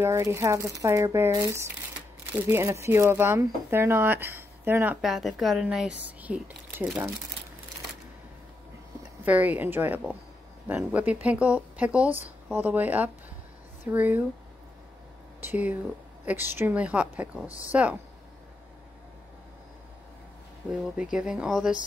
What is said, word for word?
We already have the Fire Bears. We've eaten a few of them. They're not, they're not bad. They've got a nice heat to them. Very enjoyable. Then Whippy Pickle, Pickles all the way up through to extremely hot pickles. So we will be giving all this